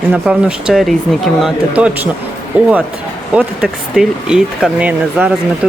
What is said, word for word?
І, напевно, ще різні кімнати. Точно. От, от текстиль і тканини. Зараз ми тут